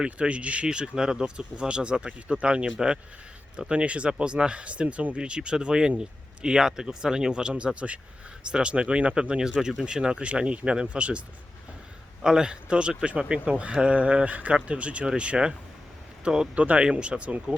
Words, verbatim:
Jeżeli ktoś z dzisiejszych narodowców uważa za takich totalnie B, to to niech się zapozna z tym, co mówili ci przedwojenni. I ja tego wcale nie uważam za coś strasznego i na pewno nie zgodziłbym się na określanie ich mianem faszystów. Ale to, że ktoś ma piękną e, kartę w życiorysie, to dodaje mu szacunku.